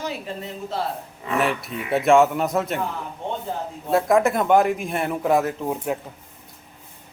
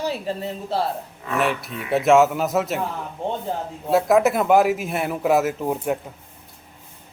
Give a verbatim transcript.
ਹੋਈ ਗੰਨੇ ਨੂੰ ਧਾਰ ਨਹੀਂ ਠੀਕ ਆ ਜਾਤ ਨਸਲ ਚੰਗੀ ਹਾਂ ਬਹੁਤ ਜ਼ਿਆਦੀ ਲੈ ਕੱਢ ਖਾਂ ਬਾਹਰ ਇਹਦੀ ਹੈ ਨੂੰ ਕਰਾ ਦੇ ਤੋਰ ਚੈੱਕ